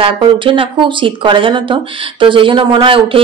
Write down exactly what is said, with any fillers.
তারপর উঠে না খুব শীত করে জানো তো, তো সেই জন্য মনে হয় উঠে